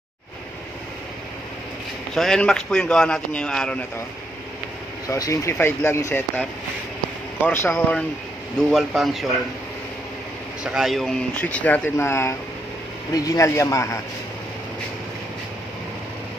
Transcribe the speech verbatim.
So N MAX po yung gawa natin ngayong araw na to. So simplified lang yung setup. Corsa horn, dual function, saka yung switch natin na original Yamaha.